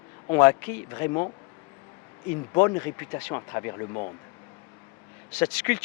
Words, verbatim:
ont acquis vraiment une bonne réputation à travers le monde. Cette sculpture